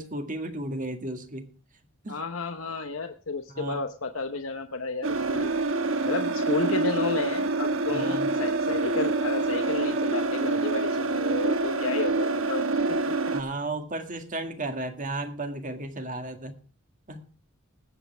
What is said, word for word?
Scooty भी टूट गई थी उसकी। हाँ हाँ हाँ यार, फिर उसके बाद हाँ। अस्पताल भी जाना पड़ा यार। मतलब स्कूल के दिनों में अब तुम साइ- साइकिल साइकिल नहीं चलाते, गाड़ी वाड़ी चलाते हो तो क्या ही होगा बताओ। हाँ ऊपर से स्टंट कर रहे थे, आंख बंद करके चला रहे थे।